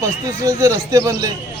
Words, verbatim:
पस्तीस वेळेस जे रस्ते बनले